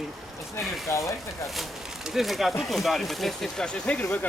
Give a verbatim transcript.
Es negribu kā lekt, kā tu. Es nezinu, kā tu to dari, bet es, es, kā, es negribu vienkārši